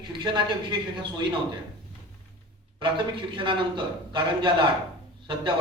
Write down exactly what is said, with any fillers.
शिक्षणाच्या विशेष अशा सोयी नव्हत्या. प्राथमिक शिक्षणानंतर कारंजा लाड सध्या